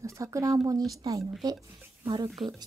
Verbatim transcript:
さくらんぼにしたいので丸く